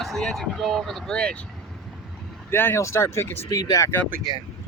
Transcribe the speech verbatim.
The engine can go over the bridge. Then he'll start picking speed back up again.